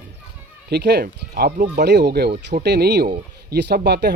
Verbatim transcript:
ठीक है, आप लोग बड़े हो गए हो, छोटे नहीं हो। ये सब बातें